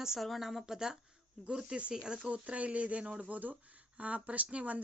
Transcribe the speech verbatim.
ಸರ್ವನಾಮ ಪದ ಗುರುತಿಸಿ. ಅದಕ್ಕೆ ಉತ್ತರ ಇಲ್ಲಿ ಇದೆ ನೋಡಬಹುದು. ಆ ಪ್ರಶ್ನೆ ಒಂದು